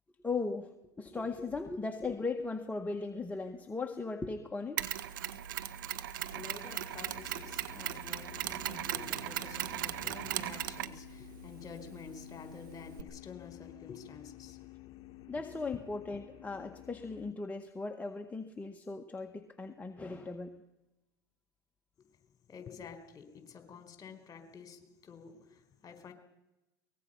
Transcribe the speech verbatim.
Oh, stoicism? That's a great one for building resilience. What's your take on it? I like the emphasis on what we can do to focus on our own reactions and judgments rather than external circumstances. That's so important, uh, especially in today's world. Everything feels so chaotic and unpredictable. Exactly. It's a constant practice through I find